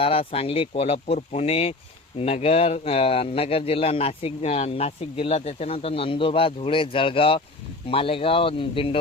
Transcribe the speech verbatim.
सातारा, सांगली, कोल्हापूर, पुणे, नगर नगर जिल्हा, नाशिक नाशिक जिल्हा, त्याच्यानंतर नंदुरबार, धुळे, जळगाव, मालेगाव, दिंडोरी